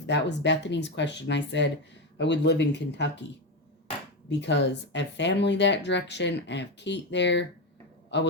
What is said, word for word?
That was Bethany's question. I said I would live in Kentucky because I have family that direction. I have Kate there. I would